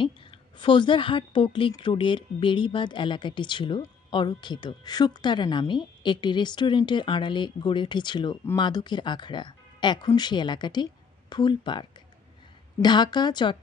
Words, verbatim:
ফৌজদারহাট পোর্টলিংক রোডের বেড়িবাঁধ এলাকাটি ছিল অরক্ষিত। শুকতারা নামে একটি রেস্টুরেন্টের আড়ালে গড়ে উঠেছিল মাদকের আখড়া। এখন সে এলাকাটি ফুল পার্ক। ঢাকা চট্টগ্রাম